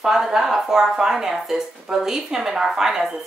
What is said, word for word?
Father God, for our finances. Believe him in our finances.